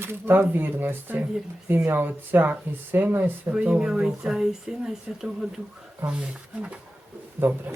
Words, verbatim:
та вірності. Та вірності. В ім'я Отця і Сина і Святого Духа. Во ім'я Отця і Сина і Святого Духа. Амінь. Амінь. Добре.